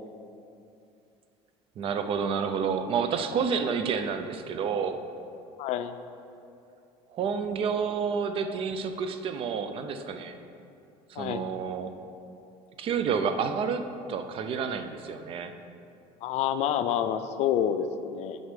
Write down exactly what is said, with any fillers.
なるほど、なるほど。まあ私個人の意見なんですけど、はい。本業で転職しても、何ですかね、そはい。の、給料が上がるとは限らないんですよね。ああ、まあまあまあ、そうですよね。